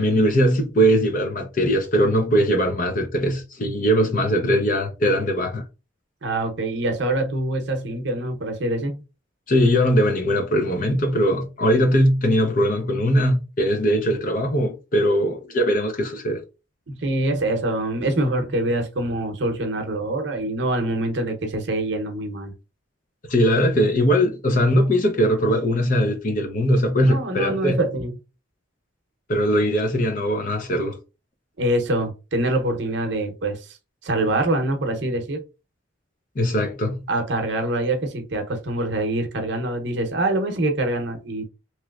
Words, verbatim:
En mi universidad sí puedes llevar materias, pero no puedes llevar más de tres. Si llevas más de tres ya te dan de baja. Ah, ok. Y hasta ahora tú estás limpio, ¿no? Por así decir. Sí, yo no debo ninguna por el momento, pero ahorita he tenido problemas con una, que es de hecho el trabajo, pero ya veremos qué sucede. Sí, es eso. Es mejor que veas cómo solucionarlo ahora y no al momento de que se esté yendo muy mal. Sí, la verdad que igual, o sea, no pienso que reprobar una sea el fin del mundo, o sea, puedes No, no, no es recuperarte, así. pero lo ideal sería no, no hacerlo. Eso, tener la oportunidad de, pues, salvarla, ¿no? Por así decir. Exacto. A cargarlo, ya que si te acostumbras a ir cargando, dices, ah, lo voy a seguir cargando y